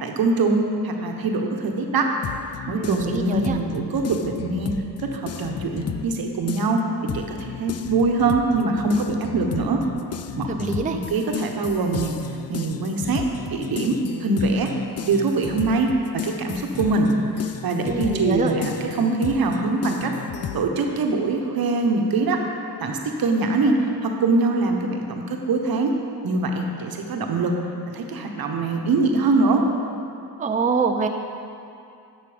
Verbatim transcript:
lại côn trùng hoặc là thay đổi của thời tiết đó. Mỗi tuần sẽ ghi nhớ nha. Buổi cố vực bạn nghe kết hợp trò chuyện, chia sẻ cùng nhau thì trẻ có thể vui hơn nhưng mà không có bị áp lực nữa. Một hợp lý này. Ký có thể bao gồm ngày quan sát, địa điểm, hình vẽ, điều thú vị hôm nay và cái cảm xúc của mình. Và để duy trì cái không khí hào hứng bằng cách tổ chức cái buổi khoe nhật ký đó, tặng sticker nhỏ này, hoặc cùng nhau làm cái bản tổng kết cuối tháng. Như vậy trẻ sẽ có động lực và thấy cái hoạt động này ý nghĩa hơn nữa. Ồ, oh,